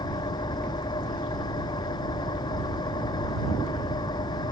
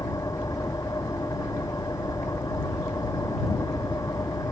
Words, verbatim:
(no speech)